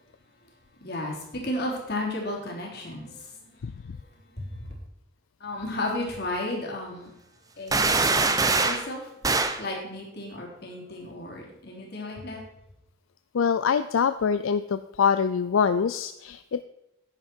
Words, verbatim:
Yeah, speaking of tangible connections, um, have you tried um, any yourself, like knitting or painting or anything like that? Well, I dabbled into pottery once. It